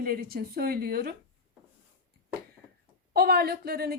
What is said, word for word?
için söylüyorum. Overlocklarını